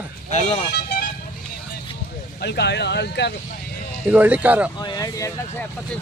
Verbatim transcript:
ಇದು ಹಳ್ಳಿಕಾರ.